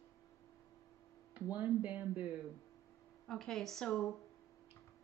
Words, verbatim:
One bamboo. Okay, so